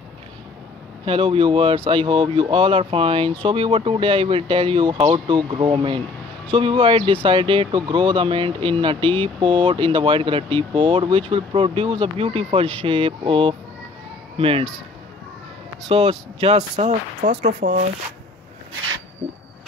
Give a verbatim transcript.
Hello viewers, I hope you all are fine. So viewer, today I will tell you how to grow mint. So viewer, I decided to grow the mint in a teapot, in the white color teapot, which will produce a beautiful shape of mints. So just uh, first of all